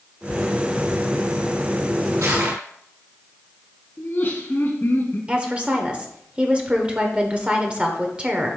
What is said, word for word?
As for Silas, he was proved to have been beside himself with terror.